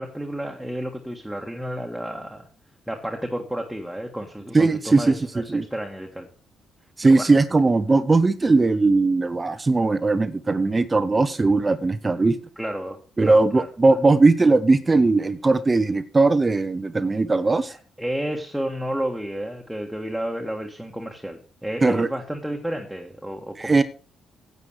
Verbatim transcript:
las películas es lo que tú dices, lo arruina la, la, la parte corporativa, ¿eh? Con su, con Sí, su sí, toma de sí, sí, sí, decisiones sí. extrañas y tal. Pero Sí, sí, bueno, es como, vos, vos viste el del, bueno, asumo, obviamente, Terminator dos, seguro la tenés que haber visto, claro, pero claro, vo- claro. vos, vos viste, la- viste el, el corte de director de, de Terminator dos. Eso no lo vi, ¿eh? Que, que vi la, la versión comercial. Eh, Te ¿es re- bastante diferente? ¿O, o cómo?